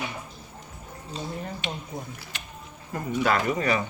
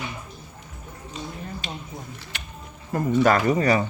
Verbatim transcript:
เราไม่ยังคงกวนมันหมุนด่าเยอะไงอ่ะ